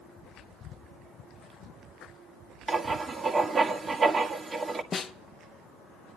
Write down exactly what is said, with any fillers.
(no speech)